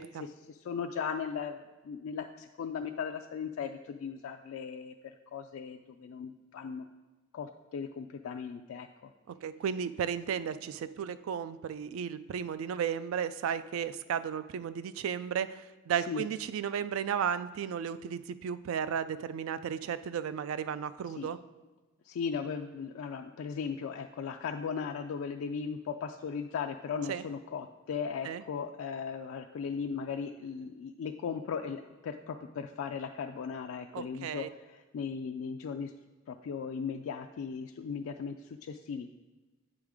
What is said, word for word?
Se Certo. se sono già nel nella seconda metà della scadenza evito di usarle per cose dove non vanno cotte completamente, ecco. Okay, quindi per intenderci, se tu le compri il primo di novembre, sai che scadono il primo di dicembre, dal Sì. quindici di novembre in avanti non le utilizzi più per determinate ricette dove magari vanno a Sì. crudo? Sì, no, beh, mhmm, allora, per esempio, ecco, la carbonara dove le devi un po' pastorizzare, però non Sì. sono cotte, Sì. ecco, ehm, a quelle lì magari l l le compro e l per proprio per fare la carbonara, ecco, le uso Okay. nei nei giorni s proprio immediati su immediatamente successivi.